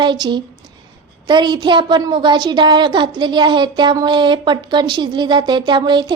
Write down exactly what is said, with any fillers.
घालायची. तर इथे आपण मुगाची डाळ घातलेली आहे त्यामुळे पटकन शिजली जाते, त्यामुळे इथे